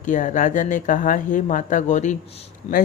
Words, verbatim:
किया। राजा ने कहा, हे माता गौरी, मैं